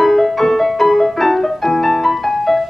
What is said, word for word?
(no speech)